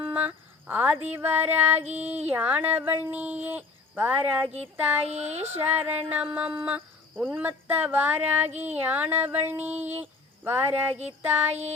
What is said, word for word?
அம்மா ஆதிவராகி யானவள் நீயே வாராகி தாயே சரணம் அம்மா உன்மத்த வாராகி யானவள் நீயே வாராகி தாயே